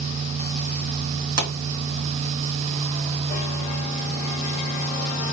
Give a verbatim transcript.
(no speech)